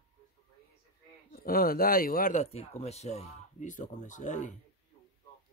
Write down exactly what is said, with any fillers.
Questo paese fece... Ah, dai, guardati come sei. Visto come sei?